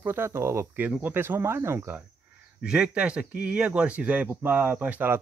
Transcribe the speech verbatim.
Pronta nova, porque não compensa arrumar não, cara. Do jeito que tá isso aqui, e agora se vier para instalar